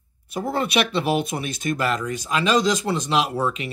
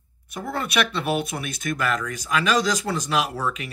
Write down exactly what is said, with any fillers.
So we're going to check the volts on these two batteries. I know this one is not working.